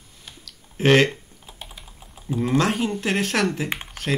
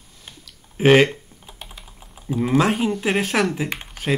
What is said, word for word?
Eh, más interesante sería